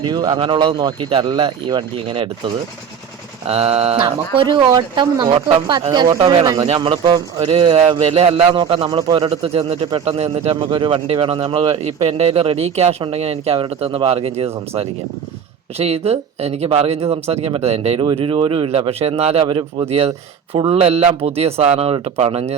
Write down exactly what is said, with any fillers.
View അങ്ങനെയുള്ളത് നോക്കിയിട്ടല്ല ഈ വണ്ടി ഇങ്ങനെ എടുത്തത്. നമുക്കൊരു ഓട്ടം ഓട്ടം ഓട്ടം വേണമെന്നോ. നമ്മളിപ്പം ഒരു വില അല്ല നോക്കാം. നമ്മളിപ്പോൾ ഒരിടത്ത് ചെന്നിട്ട് പെട്ടെന്ന് ചെന്നിട്ട് നമുക്കൊരു വണ്ടി വേണം, നമ്മൾ ഇപ്പം എൻ്റെ കയ്യിൽ റെഡി ക്യാഷ് ഉണ്ടെങ്കിൽ എനിക്ക് അവരുടെ അടുത്ത് നിന്ന് ബാർഗെയിൻ ചെയ്ത് സംസാരിക്കാം. പക്ഷേ ഇത് എനിക്ക് ബാർഗെയിൻ ചെയ്ത് സംസാരിക്കാൻ പറ്റില്ല. എൻ്റെ കയ്യിൽ ഒരു രൂപയും ഇല്ല. പക്ഷേ എന്നാലും അവർ പുതിയ ഫുള്ളെല്ലാം പുതിയ സാധനങ്ങളിട്ട് പണഞ്ഞ്